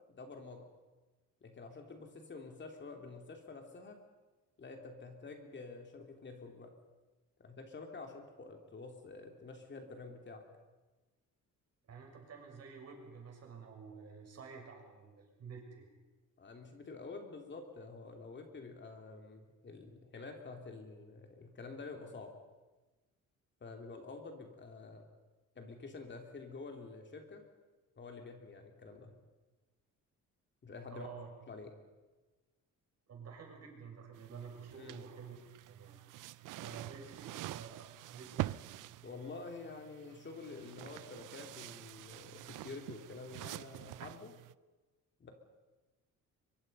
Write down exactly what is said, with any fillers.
ده برمجة. لكن عشان تربط سيستم المستشفى بالمستشفى نفسها، لا انت بتحتاج شبكة نتورك بقى، محتاج شبكة عشان توصل تمشي فيها البرنامج بتاعك. يعني انت بتعمل زي ويب مثلا او سايت على النت؟ مش بتبقى ويب بالظبط، هو لو ويب بيبقى الحماية بتاعت الكلام ده بيبقى صعب، فبيبقى الأفضل بيبقى ابلكيشن داخل جوه الشركة هو اللي بيحمي يعني الكلام ده، مش أي حد يعرف يخش عليه. طب ده حلو جدا، ده خلي بالك الشغل حلو. والله يعني الشغل اللي هو الشبكات والسكيورتي والكلام ده أنا حابه،